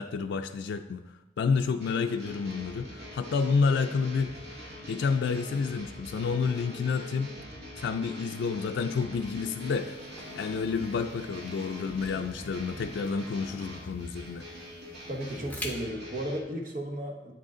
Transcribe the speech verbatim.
başlayacak mı? Ben de çok merak ediyorum bunları. Hatta bununla alakalı bir geçen belgesel izlemiştim. Sana onun linkini atayım. Sen bir izle oğlum. Zaten çok bilgilisin de. Yani öyle bir bak bakalım doğrularında yanlışlarında. Tekrardan konuşuruz bu konu üzerine. Tabii ki çok sevinirim. Bu arada ilk soruna